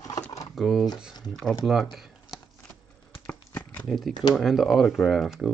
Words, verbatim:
Gold, Oblak, Atletico, and the autograph. Go